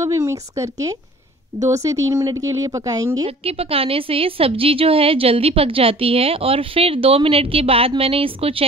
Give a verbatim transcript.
तो भी मिक्स करके दो से तीन मिनट के लिए पकाएंगे। ढक के पकाने से सब्जी जो है जल्दी पक जाती है। और फिर दो मिनट के बाद मैंने इसको चेक